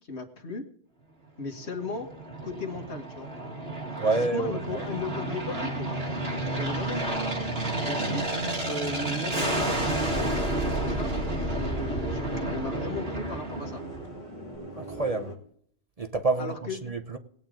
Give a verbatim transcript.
qui m'a plu, mais seulement côté mental, tu vois. Ouais. Moi, on me connaît pas. Elle m'a vraiment plu par rapport à ça. Incroyable. Et t'as pas voulu continuer plus long?